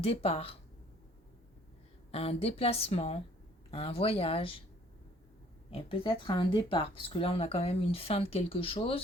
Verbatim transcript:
départ, un déplacement, un voyage, et peut-être un départ, parce que là on a quand même une fin de quelque chose.